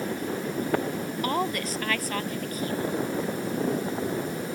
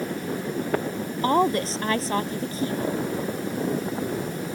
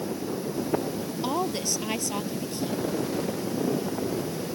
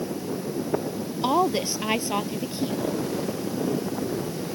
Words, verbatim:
All this I saw through the keyhole.